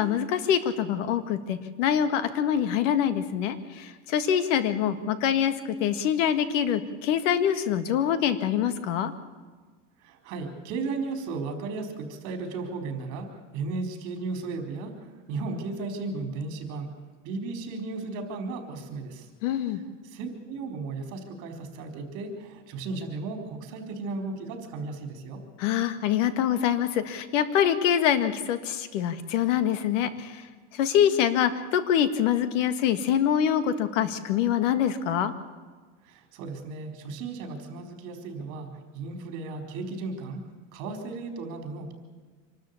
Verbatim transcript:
難しい言葉が多くって内容が頭に入らないですね。初心者でもわかりやすくて信頼できる経済ニュースの情報源ってありますか？はい、経済ニュースを分かりやすく伝える情報源なら エヌエイチケー ニュースウェブや日本経済新聞電子版 ビービーシー ニュースジャパンがおすすめです。うん。専門用語も優しく解説されていて初心者でも国際的な動きがつかみやすいですよ。ああ、ありがとうございます。やっぱり経済の基礎知識が必要なんですね。初心者が特につまずきやすい専門用語とか仕組みは何ですか？そうですね、初心者がつまずきやすいのはインフレや景気循環為替レートなどの